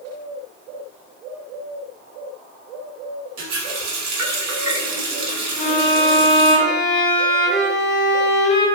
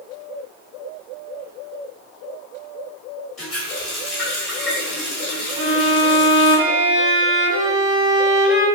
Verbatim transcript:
(no speech)